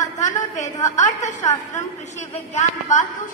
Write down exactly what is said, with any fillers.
धनुर्वेद, अर्थशास्त्रम, कृषि विज्ञान, वास्तु